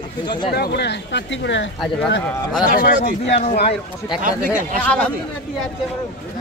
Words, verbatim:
আচ্ছা